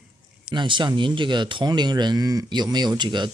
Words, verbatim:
那像您这个同龄人有没有这个